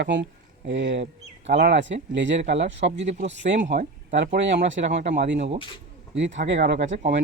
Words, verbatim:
এরকম কালার আছে, লেজের কালার সব যদি পুরো সেম হয় তারপরেই আমরা সেরকম একটা মাদি নেবো। যদি থাকে কারো কাছে কমেন্ট